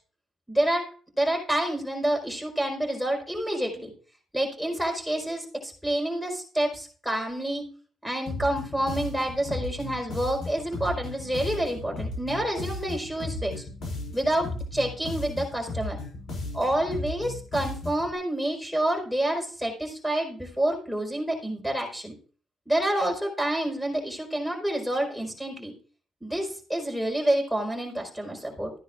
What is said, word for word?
There are there are times when the issue can be resolved immediately. Like in such cases, explaining the steps calmly and confirming that the solution has worked is important. It's really very important. Never assume the issue is fixed without checking with the customer. Always confirm and make sure they are satisfied before closing the interaction. There are also times when the issue cannot be resolved instantly. This is really very common in customer support.